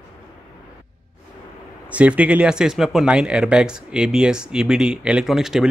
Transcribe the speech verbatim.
safety के लिए से इसमें आपको nine airbags, A B S, E B D, electronic stability